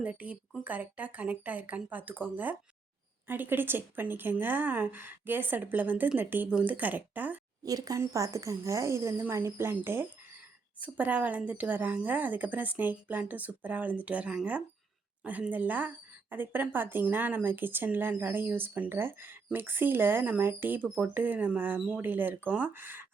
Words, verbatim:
அந்த டீப்புக்கும் கரெக்டாக கனெக்ட் ஆகிருக்கான்னு பார்த்துக்கோங்க. அடிக்கடி செக் பண்ணிக்கோங்க. கேஸ் அடுப்பில் வந்து இந்த டீப்பு வந்து கரெக்டாக இருக்கான்னு பார்த்துக்கோங்க. இது வந்து மணி பிளான்ட்டு சூப்பராக வளர்ந்துட்டு வராங்க. அதுக்கப்புறம் ஸ்னேக் பிளான்ட்டும் சூப்பராக வளர்ந்துட்டு வராங்க. அல்ஹம்துலில்லாஹ். அதுக்கப்புறம் பார்த்திங்கன்னா நம்ம கிச்சனில் அன்றாடம் யூஸ் பண்ணுற மிக்சியில் நம்ம டீப்பு போட்டு நம்ம மூடியில் இருக்கோம்.